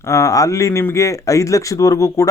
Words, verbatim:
ಅಲ್ಲಿ ನಿಮಗೆ ಐದು ಲಕ್ಷದವರೆಗೂ ಕೂಡ